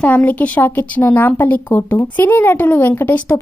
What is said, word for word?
ఫ్యామిలీకి షాక్ ఇచ్చిన నాంపల్లి కోర్టు సినీ నటులు వెంకటేష్ తో